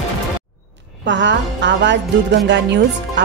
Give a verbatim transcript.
पहा आवाज दूधगंगा न्यूज.